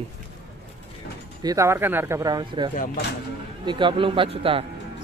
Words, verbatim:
Ditawarkan harga berapa, Mas? tiga puluh empat juta.